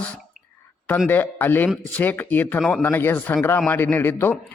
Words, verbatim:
ತಂದೆ ಅಲೀಂ ಶೇಖ್ ಈತನು ನನಗೆ ಸಂಗ್ರಹ ಮಾಡಿ ನೀಡಿದ್ದು